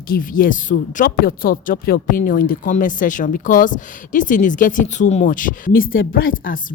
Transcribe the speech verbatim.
give. Yes, so drop your thought, drop your opinion in the comment section, because this thing is getting too much. Mister Bright has